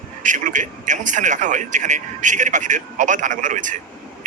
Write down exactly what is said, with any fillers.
সেগুলোকে এমন স্থানে রাখা হয় যেখানে শিকারী পাখিদের অবাধ আনাগোনা রয়েছে।